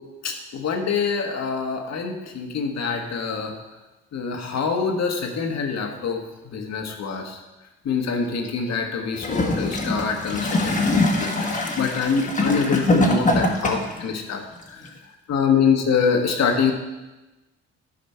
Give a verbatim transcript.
One day, uh, I'm thinking that uh, uh, how the second-hand laptop business was. Means I'm thinking that we should uh, start a second-hand business, but I'm unable to know that how we can start. Uh, means uh, starting